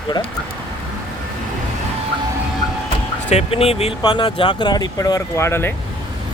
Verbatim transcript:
కూడా stepney wheel పానా Jack rod ఇప్పటి వరకు వాడలే.